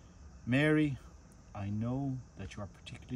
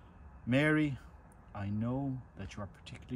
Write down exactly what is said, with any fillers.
Mary, I know that you are particularly